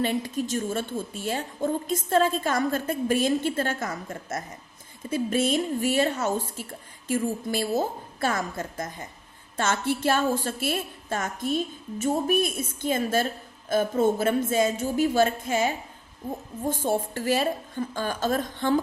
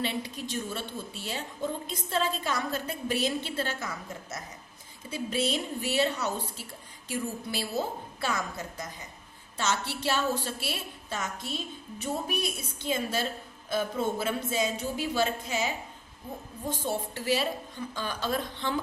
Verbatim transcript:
Component की जरूरत होती है और वो किस तरह के काम करता है, ब्रेन की तरह काम करता है। कहते ब्रेन वेयर हाउस की के रूप में वो काम करता है, ताकि क्या हो सके, ताकि जो भी इसके अंदर प्रोग्राम्स है, जो भी वर्क है, वो वो सॉफ्टवेयर हम अगर हम